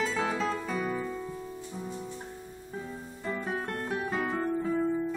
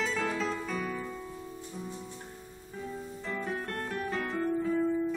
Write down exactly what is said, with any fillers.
(no speech)